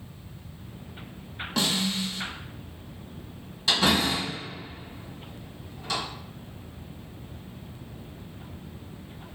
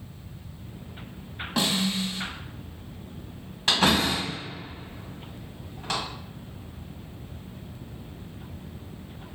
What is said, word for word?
(no speech)